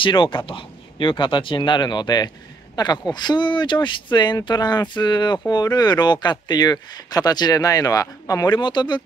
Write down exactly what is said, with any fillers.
散ろうかという形になるので、なんかこう、風除室エントランスホール廊下っていう形でないのは、まあ、森本物